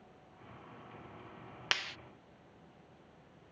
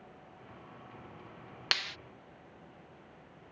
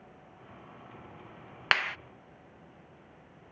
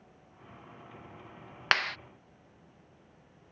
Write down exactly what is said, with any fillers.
(no speech)